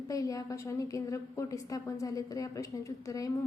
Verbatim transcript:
पहिले आकाश आणि केंद्र कोठे स्थापन झाले, तर या प्रश्नाचे उत्तर आहे मुंबई.